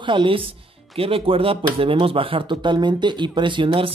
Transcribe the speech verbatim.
jales, que recuerda pues debemos bajar totalmente y presionar